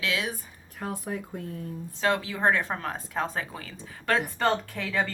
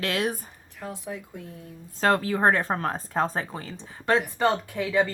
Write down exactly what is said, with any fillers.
is Calcite Queens. So you heard it from us, Calcite Queens. But it's spelled K W